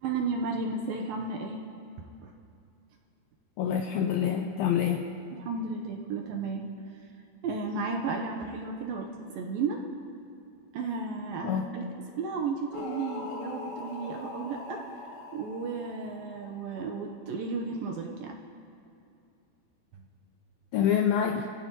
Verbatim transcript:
أهلا يا مريم، ازيك عاملة ايه؟ والله الحمد لله. بتعمل ايه؟ الحمد لله كله تمام. آه معايا بقى لعبة حلوة كده قلت تسلينا. آه أنا اه هسألك أسئلة وانتي تقولي لي جاوبي، تقولي لي اه أو لأ، و... و... وتقولي لي وجهة نظرك يعني. تمام معاك.